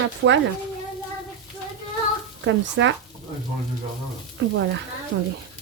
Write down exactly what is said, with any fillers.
à poil. Comme ça. Voilà, attendez.